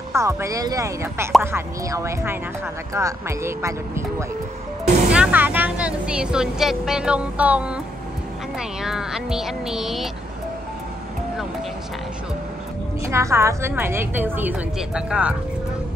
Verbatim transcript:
ต่อไปเรื่อยๆเดี๋ยวแปะสถานีเอาไว้ให้นะคะแล้วก็หมายเลขป้ายรถเมล์ด้วยนี่นะคะนั่งหนึ่งสี่ศูนย์เจ็ดไปลงตรงอันไหนอ่ะอันนี้อันนี้ลงแกงฉายชุดนี่นะคะขึ้นหมายเลขหนึ่งสี่ศูนย์เจ็ดแล้วก็